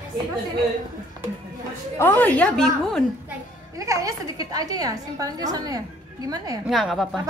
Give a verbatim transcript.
Oh iya, bihun. Ini kayaknya sedikit aja ya, simpan aja sana ya. Gimana ya? Enggak, enggak apa-apa.